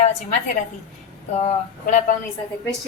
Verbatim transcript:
છે માથેરાથી, તો વડાપાવની સાથે ક્રિસ્પી